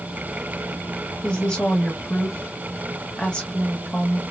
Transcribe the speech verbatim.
Is this all your proof? Asked Mary calmly.